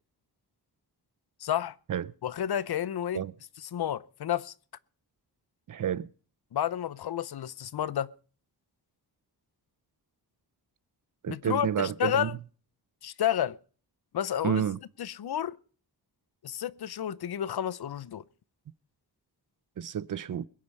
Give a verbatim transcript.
صح. حلو. واخدها كأنه ايه، صح. استثمار في نفسك. حلو. بعد ما بتخلص الاستثمار ده بتروح بتبني بعد كده. تشتغل. تشتغل مثلا اقول امم. الست شهور. الست شهور تجيب الخمس قروش دول. الست شهور.